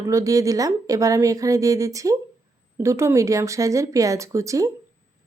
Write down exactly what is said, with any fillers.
গুলো দিয়ে দিলাম। এবার আমি এখানে দিয়ে দিচ্ছি দুটো মিডিয়াম সাইজের পেঁয়াজ কুচি।